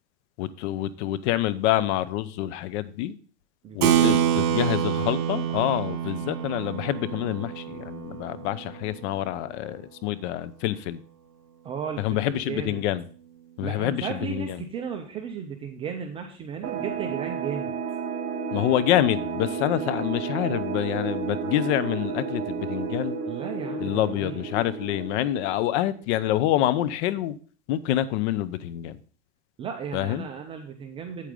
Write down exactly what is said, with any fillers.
وت... وت... وتعمل بقى مع الرز والحاجات دي، وتجهز الخلطة. اه بالذات انا اللي بحب كمان المحشي، يعني انا ب- بعشق حاجة اسمها ورق، آه، اسمه ايه ده، الفلفل. اه لكن ما الفلفل بحبش جامد. البتنجان، ما لا مش بحبش عارف ليه ناس البتنجان. كتير ما بتحبش البتنجان المحشي، مع انه بجد يا جدعان جامد. ما هو جامد، بس انا سا... مش عارف ب- يعني بتجزع من اكلة البتنجان لا يا عم الابيض، مش جميل. عارف ليه، مع ان اوقات يعني لو هو معمول حلو ممكن اكل منه البتنجان. لا يعني فاهم. انا انا البتنجان